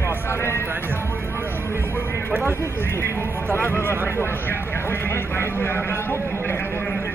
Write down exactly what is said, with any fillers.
Подождите здесь.